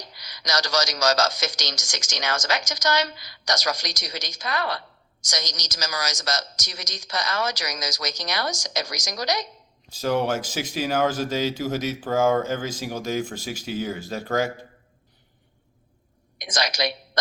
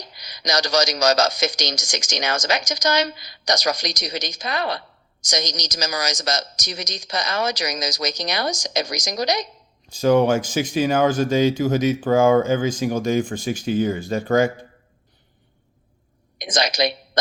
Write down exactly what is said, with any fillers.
Now dividing by about fifteen to sixteen hours of active time, that's roughly two hadith per hour. So he'd need to memorize about two hadith per hour during those waking hours every single day. So like sixteen hours a day, two hadith per hour every single day for sixty years. Is that correct? Exactly.